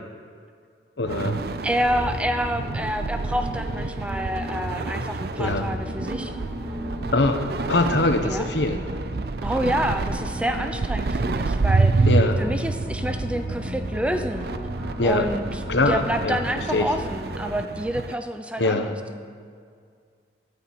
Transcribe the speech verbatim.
Oder? Er, er, er, er braucht dann manchmal äh, einfach ein paar ja. Tage für sich. Ah, ein paar Tage, das ja. ist viel. Oh ja, das ist sehr anstrengend für mich, weil ja. für mich ist, ich möchte den Konflikt lösen. Ja, und klar. der bleibt ja, dann einfach offen. Aber jede Person ist halt ja. anders.